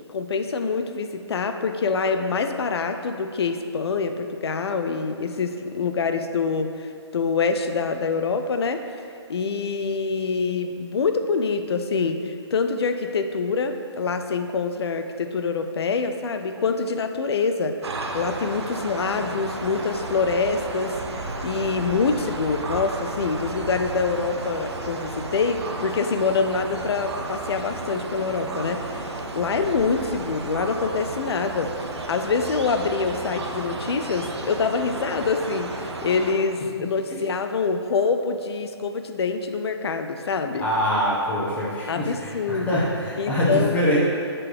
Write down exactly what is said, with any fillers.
Compensa muito visitar, porque lá é mais barato do que Espanha, Portugal e esses lugares do, do oeste da, da Europa, né? E muito bonito, assim, tanto de arquitetura, lá você encontra arquitetura europeia, sabe? Quanto de natureza. Lá tem muitos lagos, muitas florestas e muito seguro. Nossa, assim, dos lugares da Europa que eu visitei, porque assim, morando lá deu pra passear bastante pela Europa, né? Lá é muito seguro, lá não acontece nada. Às vezes eu abria o site de notícias, eu dava risada assim. Eles noticiavam roubo de escova de dente no mercado, sabe? Ah, poxa. Absurdo. Então,